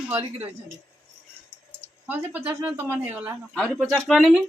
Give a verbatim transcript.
हरिक रहिछन हसे पचास टका तमान हे गला आउरी पचास टका नेमी